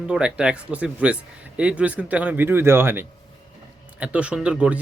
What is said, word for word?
সুন্দর একটা exclusive dress. এই ড্রেস কিন্তু এখন ভিডিও দেওয়া হয়নি, এত সুন্দর গর্জি